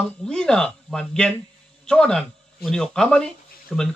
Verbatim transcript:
wina man gen chonan uni okamani kemen